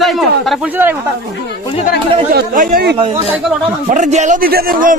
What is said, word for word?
তারা পুলিশে দাঁড়াইবো পুলিশে তারা কি লাগাইছে ওই ওই মোটর জেলও দিতে দেব